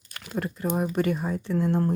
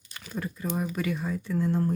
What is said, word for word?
Перекриваю, оберігайте, не намить.